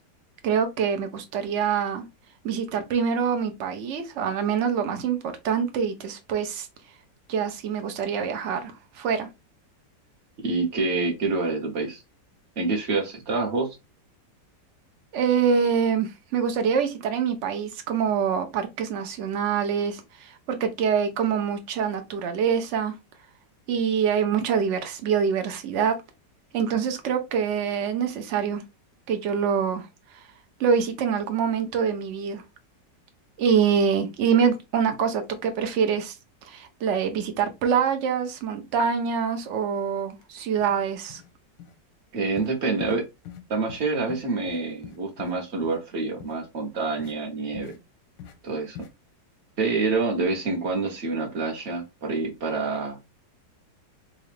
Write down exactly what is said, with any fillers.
Creo que me gustaría visitar primero mi país, al menos lo más importante, y después ya sí me gustaría viajar fuera. ¿Y qué, qué lugar de tu país? ¿En qué ciudades estabas vos? Eh, Me gustaría visitar en mi país como parques nacionales, porque aquí hay como mucha naturaleza y hay mucha divers- biodiversidad. Entonces creo que es necesario que yo lo, lo visite en algún momento de mi vida. Y, y dime una cosa, ¿tú qué prefieres? La de visitar playas, montañas o ciudades? Eh, depende. A ve- La mayoría de las veces me gusta más un lugar frío, más montaña, nieve, todo eso. Pero de vez en cuando sí una playa para ir para